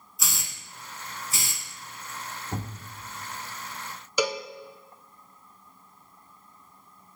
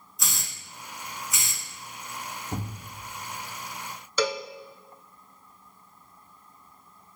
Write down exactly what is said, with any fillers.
(no speech)